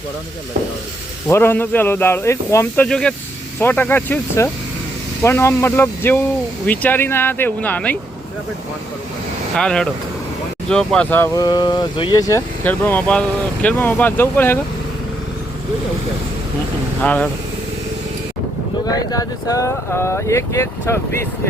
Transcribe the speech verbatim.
વરસનો પેલો દાડો એક આમ તો જો કે સો ટકા થયું જ છે, પણ આમ મતલબ જેવું વિચારીને આવ્યા તે એવું ના નહીં. હા હેડો જો પાછા હવે જોઈએ છે ખેડબ્રહ્મા પાસ ખેડબ્રહ્મા પાસ જવું પડે કે હા હેડો. તો ગાઈસ આજે છે એક એક છવ્વીસ